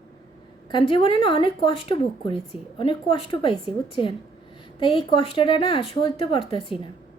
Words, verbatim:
কারণ জীবনে না অনেক কষ্ট ভোগ করেছি, অনেক কষ্ট পাইছি, বুঝছেন? তাই এই কষ্টটা না সইতে পারতেছি না।